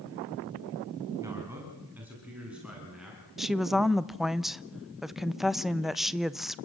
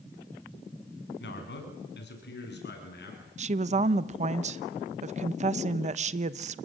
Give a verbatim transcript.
She was on the point of confessing that she had